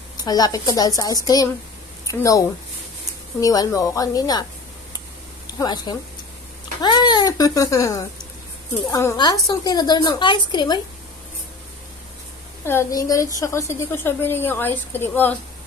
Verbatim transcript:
Malapit ka dahil sa ice cream. No. Iniwan mo ako kanina. Ano ice cream? Ah! Ang asong tinador ng ice cream ay. Ah, di galit siya kasi di ko siya binigyan ng ice cream. Oh,